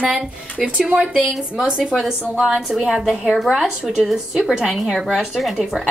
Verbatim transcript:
Then we have two more things, mostly for the salon. So we have the hairbrush, which is a super tiny hairbrush. They're going to take forever